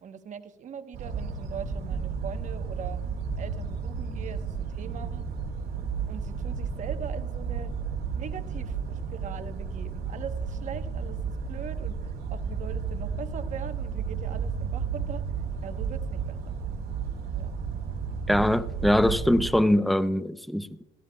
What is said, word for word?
Und das merke ich immer wieder, wenn ich in Deutschland meine Freunde oder Eltern besuchen gehe, es ist ein Thema. Und sie tun sich selber in so eine Negativspirale begeben. Alles ist schlecht, alles ist blöd und ach, wie soll das denn noch besser werden? Und hier geht ja alles den Bach runter. Ja, so wird es nicht besser. Ja, ja, das stimmt schon. Ich, ich